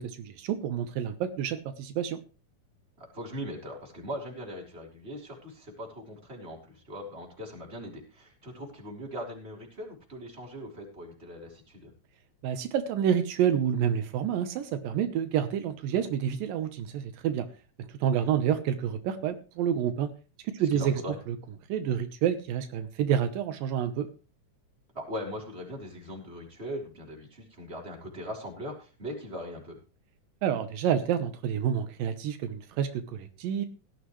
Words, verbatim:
des suggestions pour montrer l'impact de chaque participation. Ah, faut que je m'y mette alors, parce que moi j'aime bien les rituels réguliers, surtout si c'est pas trop contraignant en plus, tu vois. En tout cas, ça m'a bien aidé. Tu trouves qu'il vaut mieux garder le même rituel ou plutôt les changer au fait pour éviter la lassitude? Bah, si tu alternes les rituels ou même les formats, hein, ça, ça permet de garder l'enthousiasme et d'éviter la routine. Ça, c'est très bien. Bah, tout en gardant d'ailleurs quelques repères quand même, pour le groupe, hein. Est-ce que tu veux Ce qu'il des en faudrait. exemples concrets de rituels qui restent quand même fédérateurs en changeant un peu? Alors ouais, moi je voudrais bien des exemples de rituels ou bien d'habitudes qui ont gardé un côté rassembleur, mais qui varient un peu. Alors déjà, alterne entre des moments créatifs comme une fresque collective